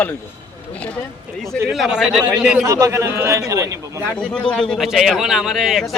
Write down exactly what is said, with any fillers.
আচ্ছা এখন আমারে